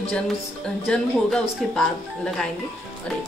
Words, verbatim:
जन्म जन्म होगा उसके बाद लगाएंगे। और एक